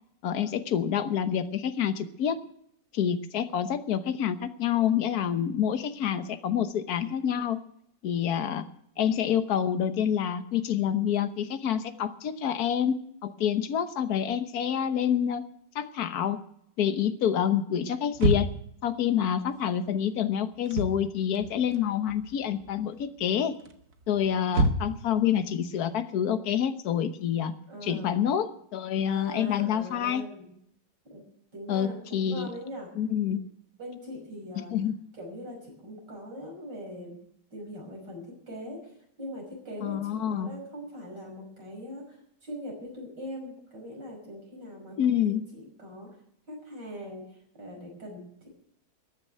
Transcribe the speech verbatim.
ờ, em sẽ chủ động làm việc với khách hàng trực tiếp, thì sẽ có rất nhiều khách hàng khác nhau, nghĩa là mỗi khách hàng sẽ có một dự án khác nhau. Thì uh, em sẽ yêu cầu đầu tiên là quy trình làm việc, thì khách hàng sẽ cọc trước cho em, cọc tiền trước, sau đấy em sẽ lên phác thảo về ý tưởng gửi cho khách duyệt. Sau khi mà phác thảo về phần ý tưởng này ok rồi thì em sẽ lên màu hoàn thiện toàn bộ thiết kế. Rồi uh, sau khi mà chỉnh sửa các thứ ok hết rồi thì uh, chuyển khoản nốt, rồi uh, em bàn giao file. Ờ, thì um. bên chị thì uh, kiểu như là chị cũng có về tìm hiểu về phần thiết kế, nhưng mà thiết kế của chị nó đang không phải là một cái uh, chuyên nghiệp như tụi em. Có nghĩa là khi nào mà công ty chị có khách hàng uh, để cần